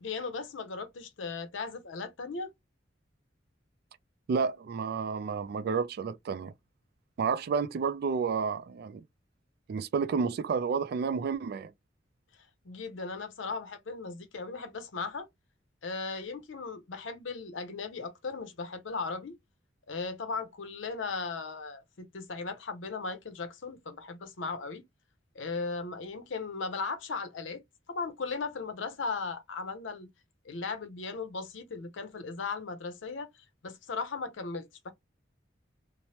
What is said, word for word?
بيانو بس؟ ما جربتش ت- تعزف آلات تانية؟ لا، ما ما ما جربتش آلات تانية. ما اعرفش بقى انت برضو آه، يعني بالنسبة لك الموسيقى واضح انها مهمة يعني. جدا، انا بصراحة بحب المزيكا قوي، بحب اسمعها. آه، يمكن بحب الأجنبي أكتر، مش بحب العربي. آه، طبعا كلنا في التسعينات حبينا مايكل جاكسون، فبحب أسمعه قوي. آه، يمكن ما بلعبش على الآلات. طبعا كلنا في المدرسة عملنا اللعب البيانو البسيط اللي كان في الإذاعة المدرسية، بس بصراحة ما كملتش.